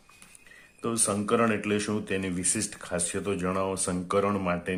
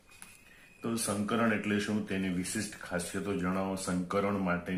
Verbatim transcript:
તો સંકરણ એટલે શું, તેની વિશિષ્ટ ખાસિયતો જણાવો. સંકરણ માટે